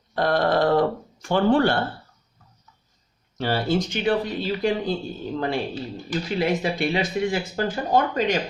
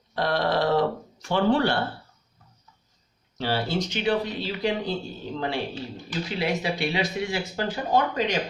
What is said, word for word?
formula uh, instead of you can uh, mane utilize the Taylor series expansion or P D F